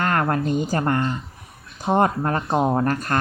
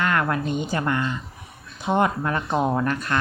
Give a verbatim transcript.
วันนี้จะมาทอดมะละกอนะคะ